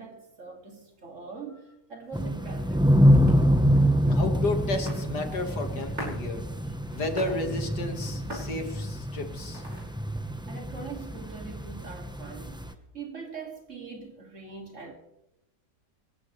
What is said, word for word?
That served a storm that was impressive. Outdoor tests matter for camping gear. Weather resistance, safe strips. Electronic scooter reviews are fun. People test speed, range, and